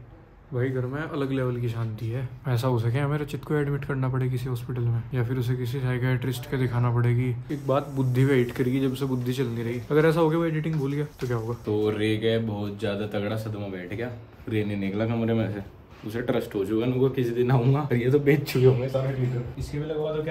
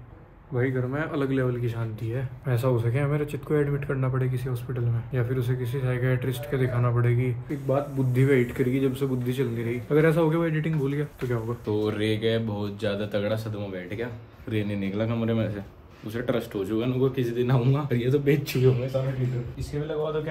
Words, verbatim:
भाई घर में अलग लेवल की शांति है। ऐसा हो सके मेरे चित को एडमिट करना पड़े किसी हॉस्पिटल में, या फिर उसे किसी साइकियाट्रिस्ट के दिखाना पड़ेगी। एक बात बुद्धि पे हिट करेगी जब से बुद्धि चल नहीं रही। अगर ऐसा हो गया वो एडिटिंग भूल गया तो क्या होगा? तो रे गए बहुत ज्यादा तगड़ा सदमा बैठ गया, रे नहीं निकला कमरे में से। उसे ट्रस्ट हो चुका, उनको किसी दिन आऊंगा, ये तो बेच चुके होंगे सारा। इसके भी लगवा दो।